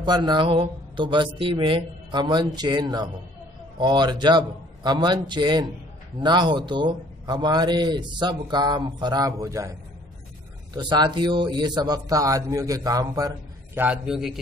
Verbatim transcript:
पर ना हो तो बस्ती में अमन चैन ना हो, और जब अमन चैन ना हो तो हमारे सब काम खराब हो जाए। तो साथियों, ये सबक था आदमियों के काम पर कि आदमियों के